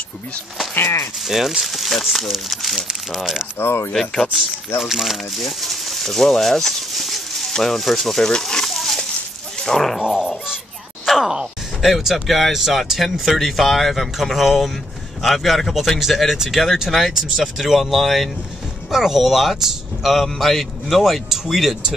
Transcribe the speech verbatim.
Boobies. And? That's the... Yeah. Oh, yeah. Oh, yeah. Big cups. That was my idea. As well as my own personal favorite. Balls. Oh. Hey, what's up, guys? Uh, ten thirty-five. I'm coming home. I've got a couple things to edit together tonight. Some stuff to do online. Not a whole lot. Um, I know I tweeted today.